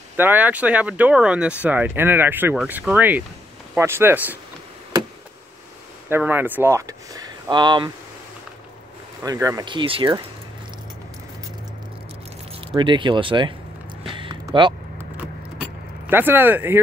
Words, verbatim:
that I actually have a door on this side, and it actually works great. Watch this. Never mind, it's locked. Um, let me grab my keys here. Ridiculous, eh? Well, that's another... Here